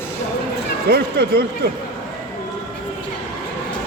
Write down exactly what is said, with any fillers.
Döktü, döktü.